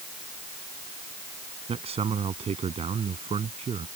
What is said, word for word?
Next summer I'll take her down, no furniture.